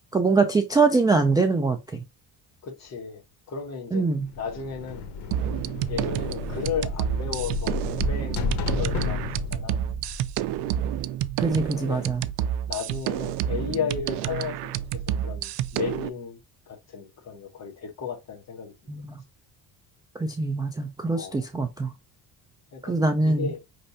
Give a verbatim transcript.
그러니까 뭔가 뒤처지면 안 되는 것 같아. 그치. 그러면 이제 음, 나중에는 예전에 글을 안 배워서 공백 시절이라고 했잖아. 그지, 그지, 맞아. 나중에는 에이아이를 사용해서 그런 맥인 같은 그런 역할이 될 것 같다는 생각이 듭니다. 그지, 맞아. 그럴 수도 어, 있을 것 같아. 그래서 그러니까 나는, 이게